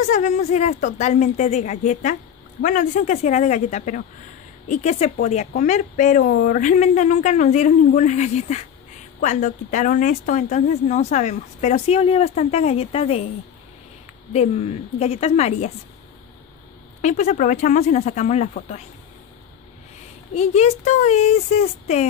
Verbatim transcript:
No sabemos si era totalmente de galleta. Bueno, dicen que sí era de galleta, pero... y que se podía comer, pero realmente nunca nos dieron ninguna galleta cuando quitaron esto, entonces no sabemos. Pero sí olía bastante a galleta de... de um, galletas Marías. Y pues aprovechamos y nos sacamos la foto ahí. Y esto es este...